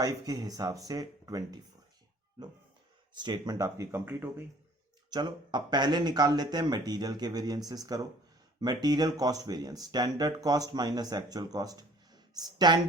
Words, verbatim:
Five के हिसाब से ट्वेंटी फोर की। लो स्टेटमेंट आपकी कंप्लीट हो गई। चलो अब पहले निकाल लेते हैं मटेरियल के वेरिएंसेस। करो material cost variance, standard cost minus actual cost. Standard